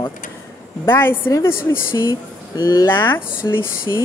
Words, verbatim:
בעשרים ושלישי לשלישי